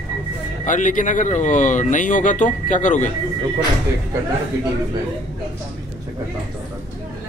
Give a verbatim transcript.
अरे लेकिन अगर नहीं होगा तो क्या करोगे?